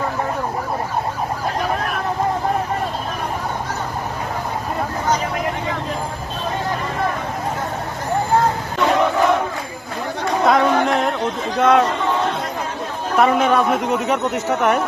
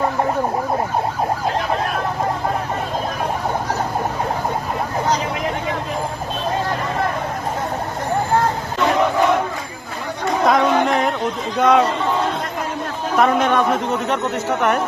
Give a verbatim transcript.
তারুণ্যের অধিকার তারুণ্যের রাজনৈতিক অধিকার প্রতিষ্ঠাতায়